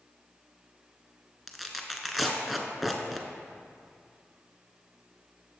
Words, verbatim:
(no speech)